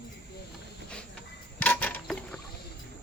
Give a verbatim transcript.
(no speech)